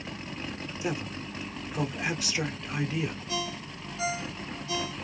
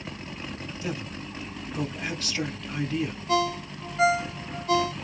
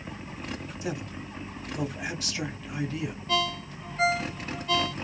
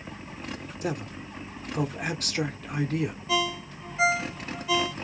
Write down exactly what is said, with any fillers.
depth of abstract idea.